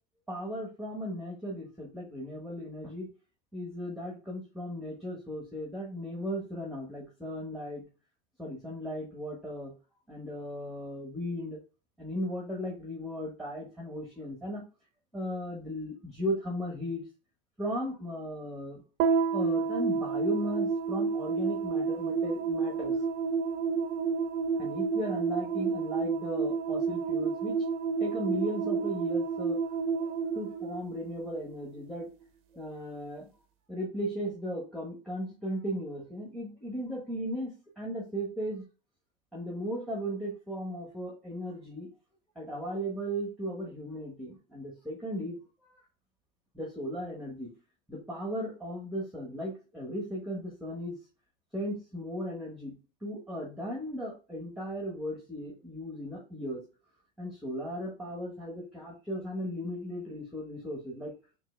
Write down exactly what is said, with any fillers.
power from a nature itself, like renewable energy is uh, that comes from nature sources that never run out, like sunlight sorry sunlight, water, and uh, wind, and in water like river, tides, and oceans, and uh, uh, the geothermal heats from uh, earth, and biomass from organic matter matter- matters. And if we are unliking unlike the fossil fuels which take a millions of years uh, to form renewable energy that uh, replenishes the com- cons- continuously, it, it is the cleanest and the safest and the most abundant form of uh, energy at available to our humanity. And the second is the solar energy, the power of the sun. Like every second the sun is sends more energy to earth than the entire world's y- use in a years. And solar powers has the captures and a limited resource, resources like